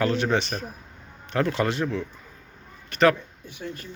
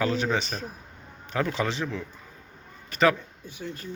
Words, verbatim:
Kalıcı bir eser. Tabii kalıcı bu. Kitap.